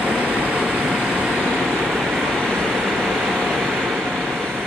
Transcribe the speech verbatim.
(no speech)